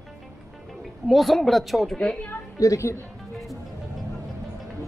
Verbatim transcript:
मौसम बड़ा अच्छा हो चुका है। ये देखिए